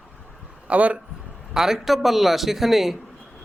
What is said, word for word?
আবার আরেকটা পাল্লা, সেখানে